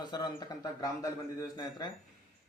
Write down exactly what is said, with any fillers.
Sir ಅಂತಕ್ಕಂಥ ಗ್ರಾಮದಲ್ಲಿ ಬಂದಿದ್ದೀವಿ ಸ್ನೇಹಿತರೆ.